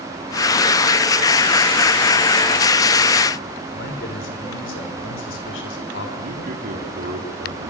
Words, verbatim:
When there is any sudden suspicious of behavior,